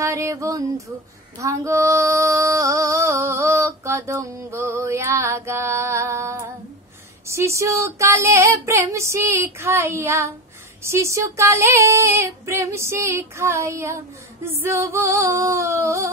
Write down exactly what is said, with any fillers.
আরে বন্ধু ভাঙো কদম্ব আগা, শিশুকালে প্রেম শিখাইয়া শিশুকালে প্রেম শিখাইয়া যুব